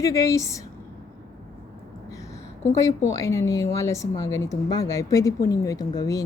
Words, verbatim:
Hello guys! Kung kayo po ay naniniwala sa mga ganitong bagay, pwede po ninyo itong gawin.